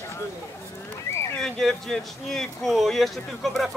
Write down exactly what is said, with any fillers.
Ty niewdzięczniku, jeszcze tylko brakuje.